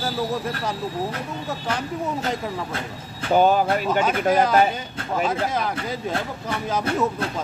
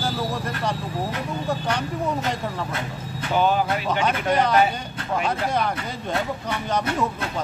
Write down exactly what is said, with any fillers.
लोगों से ताल्लुक होंगे तो उनका काम भी वो उनका ही करना पड़ेगा। तो अगर इनका बाहर के आगे बाहर के आगे जो है वो कामयाब नहीं हो पाता।